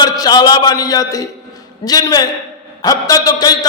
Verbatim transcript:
पर चाला बानी जाती, जिनमें हफ्ता तो कई